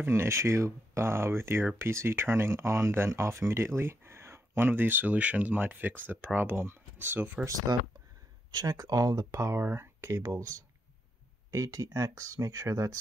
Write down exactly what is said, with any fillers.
Have an issue uh, with your P C turning on then off immediately, one of these solutions might fix the problem. So first up, check all the power cables. A T X, make sure that's